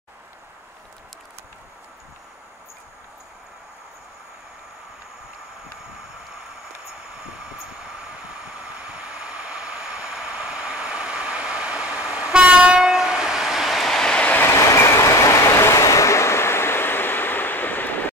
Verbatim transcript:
(no speech)